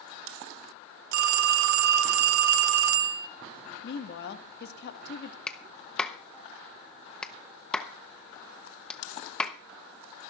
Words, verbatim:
Meanwhile, his captivity...